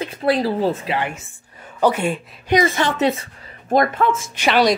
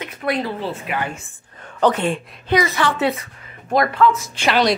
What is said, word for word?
explain the rules, guys. Okay, here's how this Board Pops challenge